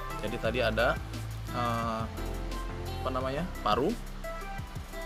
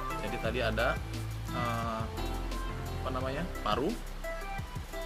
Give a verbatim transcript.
Jadi tadi ada uh, apa namanya paru,